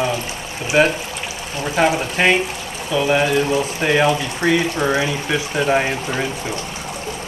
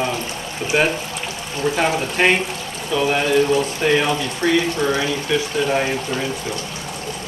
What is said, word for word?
uh, the bed over top of the tank so that it will stay algae free for any fish that I enter into.